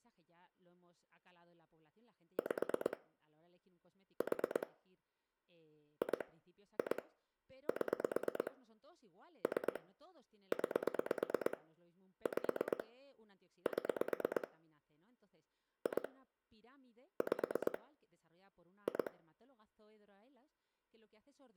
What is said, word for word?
mensaje ya lo hemos acalado en la población, la gente ya sabe a la hora de elegir un cosmético, de elegir eh, pues, principios activos, pero los principios activos no son todos iguales, no todos tienen la misma. No es lo mismo un péptido que un antioxidante, una vitamina C, ¿no? Entonces, hay una pirámide visual que, desarrollada por una dermatóloga, Zoe Doraelas, que lo que hace es ordenar